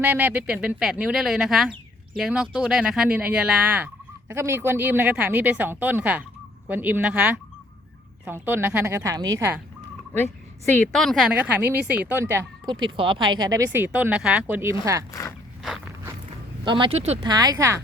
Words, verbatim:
แม่แม่ไปเปลี่ยนเป็นแปดนิ้วได้เลยนะคะเลี้ยงนอกตู้ได้นะคะนินอัญญาลาแล้วก็มีกวนอิมในกระถางนี้ไปสองต้นค่ะกวนอิมนะคะสองต้นนะคะในกระถางนี้ค่ะเอ้ยสี่ต้นค่ะในกระถางนี้มีสี่ต้นจ้ะพูดผิดขออภัยค่ะได้ไปสี่ต้นนะคะกวนอิมค่ะต่อมาชุดสุดท้ายค่ะ